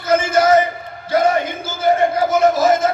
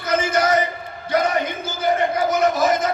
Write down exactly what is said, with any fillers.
যারা হিন্দুদের এটা বলে ভয়